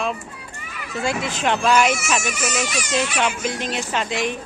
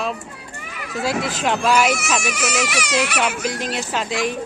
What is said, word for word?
সোসাইটির সবাই ছাদে চলে এসেছে, সব বিল্ডিং এর ছাদেই।